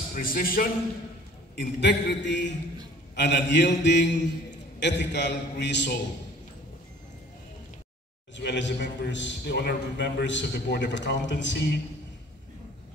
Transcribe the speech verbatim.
precision, integrity, and unyielding ethical resolve. As well as the members, the honorable members of the Board of Accountancy,